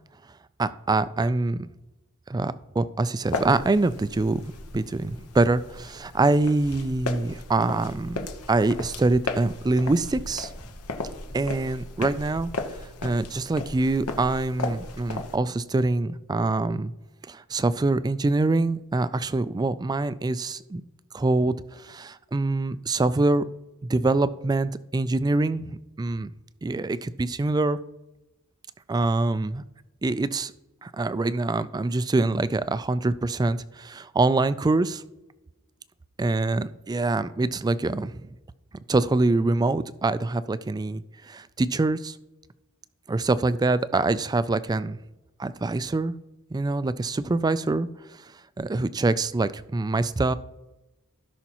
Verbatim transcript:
I, I, I'm, uh, well, as I said, I, I know that you be doing better. I um, I studied um, linguistics, and right now, uh, just like you, I'm um, also studying um, software engineering. Uh, actually, well, mine is called um, software development engineering. Mm, yeah, it could be similar. Um, it, it's uh, right now. I'm I'm just doing like a a hundred percent online course, and yeah, it's like a totally remote. I don't have like any teachers or stuff like that. I I just have like an advisor, you know, like a supervisor uh, who checks like my stuff.